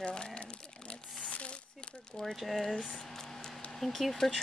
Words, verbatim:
Wonderland, and it's so super gorgeous. Thank you for